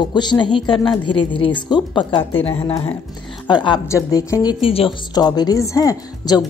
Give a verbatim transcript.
तो कुछ नहीं करना, धीरे धीरे इसको पकाते रहना है। और आप जब देखेंगे कि जो स्ट्रॉबेरीज हैं जो